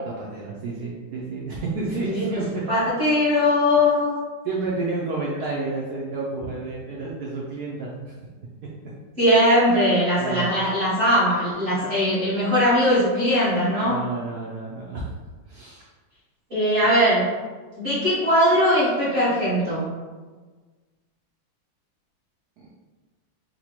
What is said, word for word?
Zapatero, sí, sí, sí, sí, sí. Niño zapatero. Siempre tenía un comentario en ese show de, de, de sus clientas. Siempre, las, la- la- No, las ama, las, el, el mejor amigo de sus clientas, ¿no? no, no, no, no. Eh, a ver, ¿de qué cuadro es Pepe Argento?